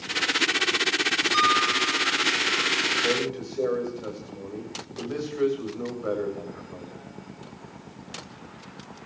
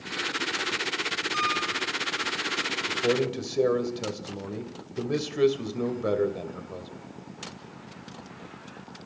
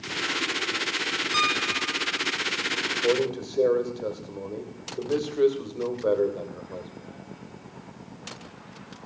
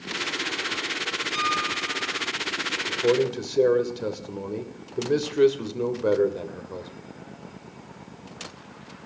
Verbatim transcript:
According to Sarah's testimony, the mistress was no better than her husband.